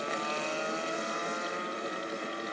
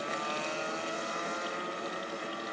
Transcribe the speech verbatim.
(no speech)